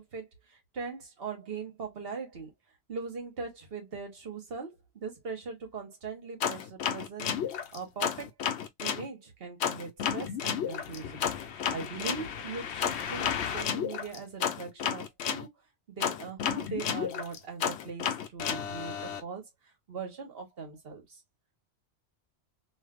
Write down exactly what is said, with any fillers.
fit trends or gain popularity, losing touch with their true self. This pressure to constantly pres- present a perfect image can create stress and confusion. I believe youth should see social media as a reflection of who they are, who they are, not as a place to create a false version of themselves.